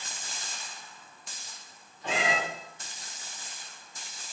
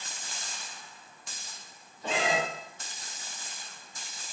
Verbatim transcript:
(no speech)